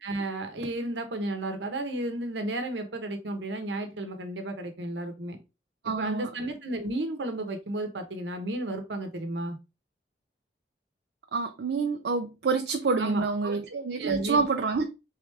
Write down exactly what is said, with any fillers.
அ இருந்தா கொஞ்சம் நல்லாயிருக்கும். அதாவது இது வந்து இந்த நேரம் எப்ப கிடைக்கும் அப்டின்னா, ஞாயிற்றுக்கிழமை கண்டிப்பா கிடைக்கும் எல்லாருக்குமே. இப்ப அந்த ஆமா. சமயத்துல இந்த மீன் குழம்பு வைக்கும்போது பார்த்தீங்கன்னா, மீன் வறுப்பாங்க தெரியுமா? ஆ மீன் ஓ பொரிச்சு ஆமா. போடுவீங்களா உங்க வீட்ல? பொரிச்சு எங்க வீட்ல சும்மா மீன் போட்டுருவாங்க.